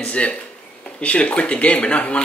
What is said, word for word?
Zip. He should have quit the game, but no, he wanted